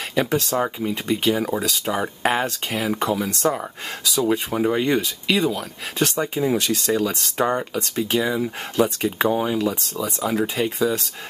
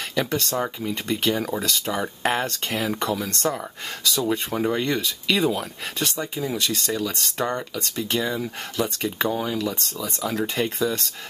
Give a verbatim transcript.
Empezar can mean to begin or to start, as can comenzar. So which one do I use? Either one. Just like in English, you say let's start, let's begin, let's get going, let's let's undertake this.